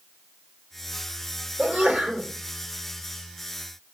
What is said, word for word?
(no speech)